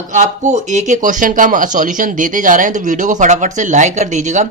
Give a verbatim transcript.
आपको एक एक क्वेश्चन का हम सॉल्यूशन देते जा रहे हैं, तो वीडियो को फटाफट से लाइक कर दीजिएगा।